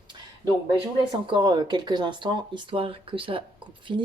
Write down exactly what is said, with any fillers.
Donc, bah, je vous laisse encore quelques instants, histoire que ça finisse